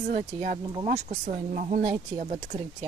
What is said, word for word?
Я одну бумажку свою не могу найти об открытии.